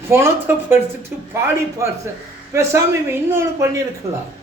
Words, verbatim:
பணத்தை படுத்துட்டு பாடி பார்த்த பேசாமல் இவன் இன்னொன்று பண்ணியிருக்கலாம்.